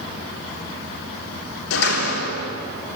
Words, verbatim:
(no speech)